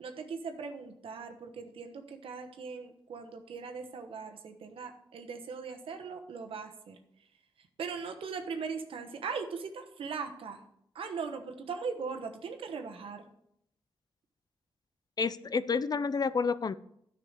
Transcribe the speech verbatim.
No te quise preguntar porque entiendo que cada quien cuando quiera desahogarse y tenga el deseo de hacerlo, lo va a hacer. Pero no tú de primera instancia. Ay, tú sí estás flaca. Ah, no, no, pero tú estás muy gorda, tú tienes que rebajar. Est- Estoy totalmente de acuerdo contigo.